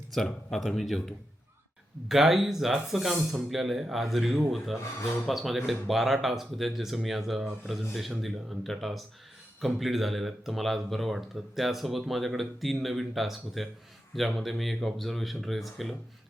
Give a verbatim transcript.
चला आता मी जेवतो. गाईज आजचं काम संपलेलं आहे. आज रिव्ह्यू होता. जवळपास माझ्याकडे बारा टास्क होते ज्याचं मी आज प्रेझेंटेशन दिलं आणि त्या टास्क कंप्लीट झालेल्या आहेत. तर मला आज बरं वाटतं. त्यासोबत माझ्याकडे तीन नवीन टास्क होते ज्यामध्ये मी एक ऑब्झर्वेशन रेज केलं,